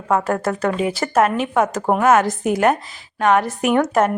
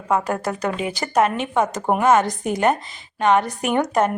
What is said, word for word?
பாத்திரத்தில் தோண்டி வச்சு தண்ணி பார்த்துக்கோங்க. அரிசியில் நான் அரிசியும் தண்ணி